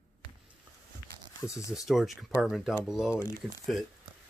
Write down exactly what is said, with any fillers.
This is the storage compartment down below, and you can fit